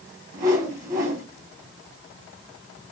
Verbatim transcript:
(no speech)